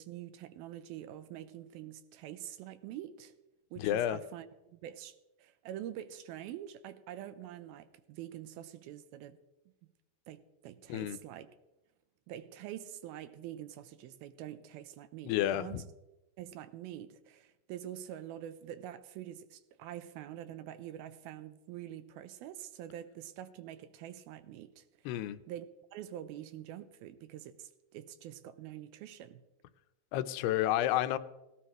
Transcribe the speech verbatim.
new technology of making things taste like meat, which yeah. is I find a bit, a little bit strange. I, I don't mind like vegan sausages that are they they taste mm. like they taste like vegan sausages. They don't taste like meat. Yeah, once it tastes like meat. There's also a lot of that. That food is I found. I don't know about you, but I found really processed. So that the stuff to make it taste like meat, mm. they might as well be eating junk food because it's it's just got no nutrition. That's true. I I know.